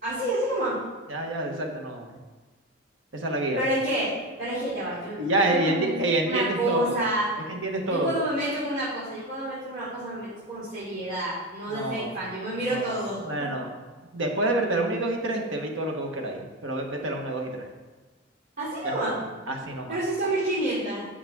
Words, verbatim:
Así, así nomás. Ya, ya, el salto no. Esa es la vida. ¿Pero es qué? ¿Pero es que te va? Yo, ya, ella entiende todo. Una cosa. Es que entiendes todo. Yo cuando me meto en una cosa, yo cuando me meto en una cosa me meto con seriedad, no de vez yo me miro todo. No, no, no. Después de verte la uno, dos y tres, te veis todo lo que busques ahí. Pero vete la uno, dos y tres. ¿Así nomás? Así nomás. Pero si son mil quinientas.